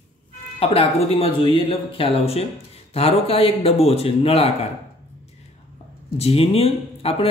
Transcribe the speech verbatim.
આપણે આકૃતિમાં જોઈએ એટલે ખ્યાલ આવશે। ધારો કે આ એક ડબ્બો છે નળાકાર, જેને આપણે